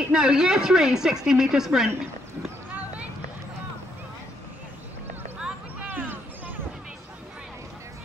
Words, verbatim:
No, year three, sixty metre sprint.